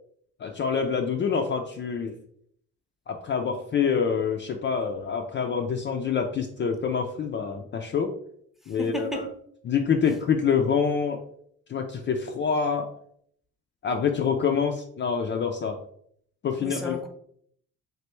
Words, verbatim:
Ah, tu enlèves la doudoune, enfin, tu, après avoir fait, euh, je sais pas, euh, après avoir descendu la piste euh, comme un fou, bah, t'as chaud. Mais euh, du coup, t'écoutes le vent, tu vois qu'il fait froid. Après, tu recommences. Non, j'adore ça. Faut Mais finir. c'est un,